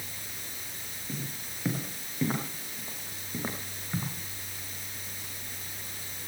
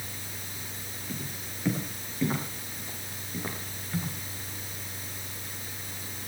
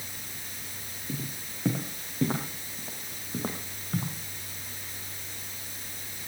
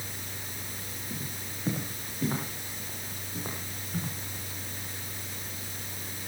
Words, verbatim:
(no speech)